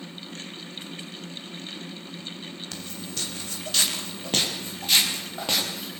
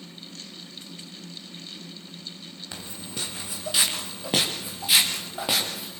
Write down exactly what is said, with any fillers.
(no speech)